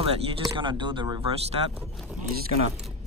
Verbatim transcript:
that you're just gonna do the reverse step. You're just gonna